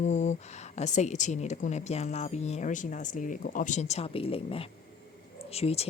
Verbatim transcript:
ဟိုစိတ်အခြေအနေတခုနဲ့ပြန်လာပြီးရင် original လေးတွေကို option ချပေးလိမ့်မယ်ရွေးချယ်